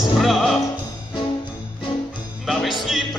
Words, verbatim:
Справ навесні